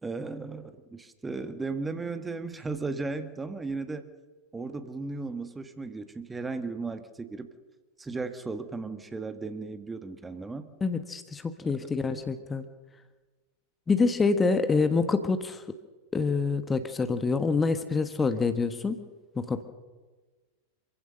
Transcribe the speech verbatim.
Ee, işte demleme yöntemi biraz acayipti ama yine de orada bulunuyor olması hoşuma gidiyor. Çünkü herhangi bir markete girip sıcak su alıp hemen bir şeyler demleyebiliyordum kendime. Evet işte çok keyifli gerçekten. Bir de şey de e, moka pot e, da güzel oluyor. Onunla espresso elde ediyorsun. Moka